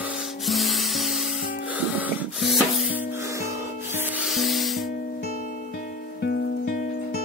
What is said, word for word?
(no speech)